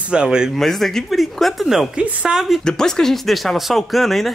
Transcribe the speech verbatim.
Mas aqui por enquanto não. Quem sabe, depois que a gente deixava só o cano aí, né?